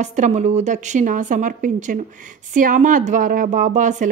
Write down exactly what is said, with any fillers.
వస్త్రములు దక్షిణ సమర్పించెను. శ్యామ ద్వారా బాబా సెలవు